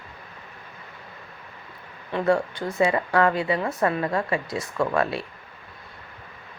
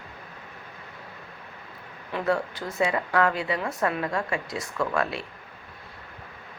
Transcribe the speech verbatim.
ఇదో చూసారా, ఆ విధంగా సన్నగా కట్ చేసుకోవాలి.